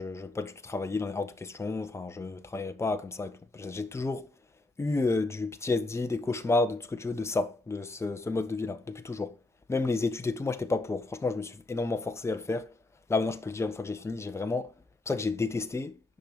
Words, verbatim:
Je ne veux pas du tout travailler dans les hors de question. Enfin, je ne travaillerai pas comme ça et tout. J'ai j'ai toujours eu euh, du P T S D, des cauchemars, de tout ce que tu veux, de ça, de ce, ce mode de vie-là, depuis toujours. Même les études et tout, moi, j'étais pas pour. Franchement, je me suis énormément forcé à le faire. Là, maintenant, je peux le dire, une fois que j'ai fini, j'ai vraiment. C'est pour ça que j'ai détesté.